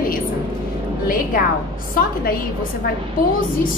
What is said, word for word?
Beleza, legal. Só que daí você vai posicionar